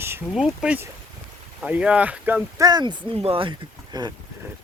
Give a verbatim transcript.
лупить, а я контент знімаю.